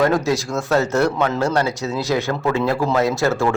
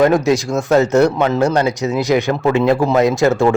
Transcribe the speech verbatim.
ഉദ്ദേശിക്കുന്ന സ്ഥലത്ത് മണ്ണ് നനച്ചതിന് ശേഷം പൊടിഞ്ഞ കുമ്മായം ചേർത്ത് കൊടുക്കുക.